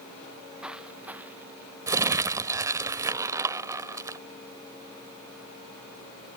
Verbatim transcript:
(no speech)